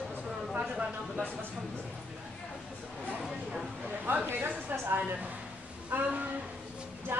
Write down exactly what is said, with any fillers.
Warte, warte, was, was kommt? Okay, das ist das eine. Ähm,